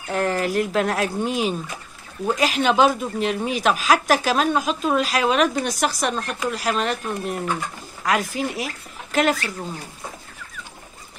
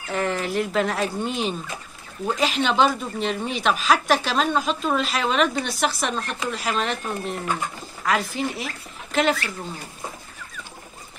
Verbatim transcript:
آه للبني ادمين واحنا برضو بنرميه. طب حتى كمان نحطه للحيوانات، بنستخسر نحطه للحيوانات وبن... عارفين ايه؟ كلف الرمان.